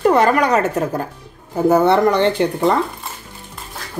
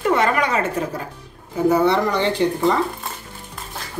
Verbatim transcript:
வரமிளகாய் எடுத்துருக்குறேன். அந்த வரமிளகாயை சேர்த்துக்கலாம்.